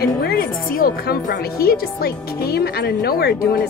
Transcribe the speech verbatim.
And where did Seal come from? He just like came out of nowhere doing his